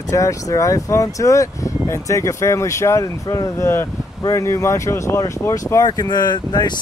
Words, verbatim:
Attach their iPhone to it and take a family shot in front of the brand new Montrose Water Sports Park and the nice